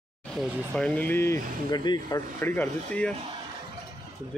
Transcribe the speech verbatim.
तो जी फाइनली गड्डी खड़ी कर दी है।